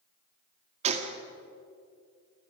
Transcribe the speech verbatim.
(no speech)